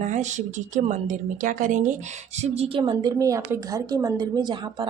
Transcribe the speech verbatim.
है शिव जी के मंदिर में। क्या करेंगे? शिव जी के मंदिर में या फिर घर के मंदिर में जहाँ पर